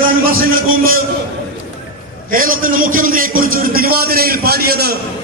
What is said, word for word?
വർഷങ്ങൾക്ക് മുമ്പ് കേരളത്തിന്റെ മുഖ്യമന്ത്രിയെ കുറിച്ച് ഒരു തിരുവാതിരയിൽ പാടിയത്